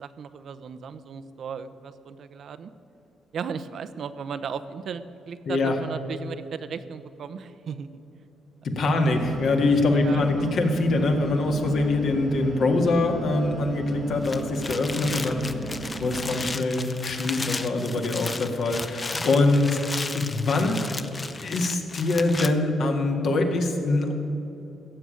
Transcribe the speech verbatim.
Sachen noch über so 'n Samsung Store irgendwas runtergeladen. Ja, und ich weiß noch, wenn man da auf Internet geklickt hat, hat man Ja. natürlich immer die fette Rechnung bekommen. Die Panik, ja, die ich glaube, die Ja. Panik, die kennen viele, ne? Wenn man aus Versehen hier den den Browser, ähm, angeklickt hat, da hat sich's geöffnet und dann wollte's man schnell schließen. Das war also bei dir auch der Fall. Und wann ist dir denn am deutlichsten